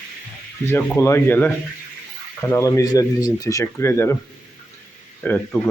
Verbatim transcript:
Bize kolay gele. Kanalımı izlediğiniz için teşekkür ederim. Evet, bugün